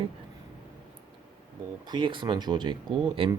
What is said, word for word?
뭐 브이엑스만 주어져 있고 엠